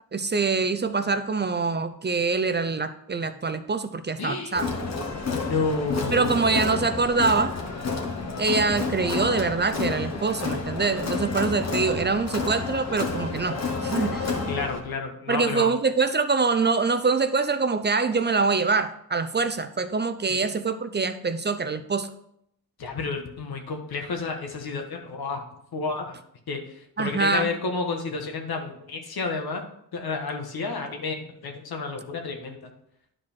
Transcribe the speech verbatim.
se hizo pasar como que él era el, ac- el actual esposo porque ya estaba casado. Pero No. como ella no se acordaba, ella creyó de verdad que era el esposo, ¿me entendés? Entonces por eso te digo, era un secuestro, pero como que no. Claro, claro. No, Porque fue un pero. secuestro como, no, no fue un secuestro como que, ay, yo me la voy a llevar a la fuerza. Fue como que ella se fue porque ella pensó que era el esposo. Ya, pero muy complejo esa, esa situación. ¡Guau! ¡Guau! Es que todo lo que tenga que ver Ajá. como con situaciones de amnesia o demás, a, a Lucía, a mí me, me causa una locura tremenda.